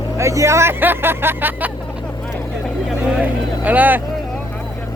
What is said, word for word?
เอ้ยเยี่ยมไหมเอาเลย